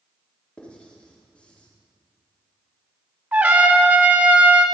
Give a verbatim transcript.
(no speech)